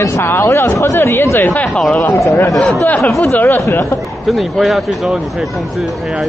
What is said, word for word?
茶，我想说这个体验者也太好了吧？负责任的，对，很负责任的。就你挥下去之后，你可以控制 A I